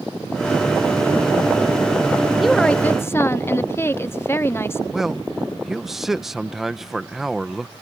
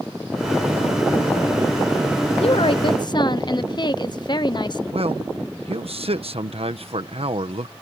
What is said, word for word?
You are a good son, and the pig is very nice. Well, he'll sit sometimes for an hour looking